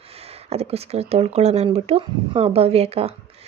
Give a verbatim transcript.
ಅದಕ್ಕೋಸ್ಕರ ತೊಳ್ಕೊಳ್ಳೋಣ ಅಂದ್ಬಿಟ್ಟು ಭವ್ಯಕ್ಕ